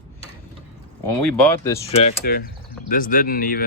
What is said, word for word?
When we bought this tractor, this didn't even